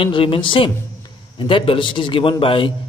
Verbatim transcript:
remains same, and that velocity is given by